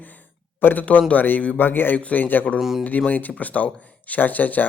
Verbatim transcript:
परितत्वांद्वारे विभागीय आयुक्त यांच्याकडून निधी मागणीचे प्रस्ताव शासनाच्या